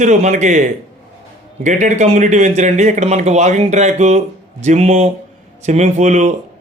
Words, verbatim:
మనకి gated community venture అండి. ఇక్కడ మనకి walking track, gym, swimming pool,